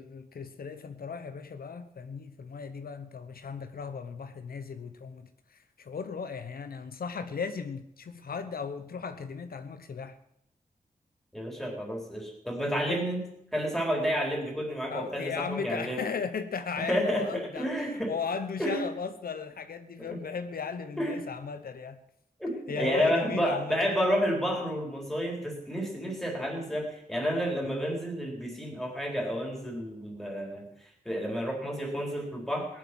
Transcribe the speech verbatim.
الكريستالية، فانت رايح يا باشا بقى فاهمني في المايه دي بقى، انت مش عندك رهبة من البحر نازل وتعوم وتت... شعور رائع يعني. انصحك لازم تشوف حد او تروح اكاديمية تعلمك سباحة. يا باشا خلاص قشطة، طب بتعلمني انت، خلي صاحبك ده يعلمني، خدني معاك او أو خلي يا عم صاحبك تع- يعلمني. انت عارف اه ده، هو عنده شغف اصلا الحاجات دي فاهم، بيحب يعلم الناس عامة يعني. هي يعني هواية انا جميلة بحب بحب عامة. اروح البحر والمصايف، بس نفسي نفسي اتعلم سباحه. يعني انا لما بنزل البسين او حاجه، او انزل آه، لما اروح مصيف وانزل في البحر